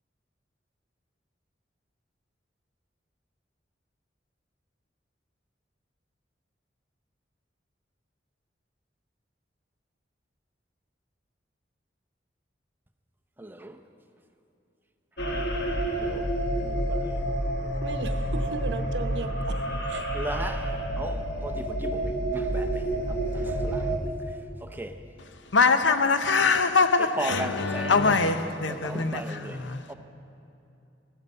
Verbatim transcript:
Hello? Hello? ไม่รู้น้องโจเงียบเหรอฮะเอาปกติผมที่ผมเป็นบิ๊กแบนไปครับโอเคมาแล้วค่ะมาแล้วค่ะพอกันเอาใหม่เดี๋ยวแป๊บนึงนะ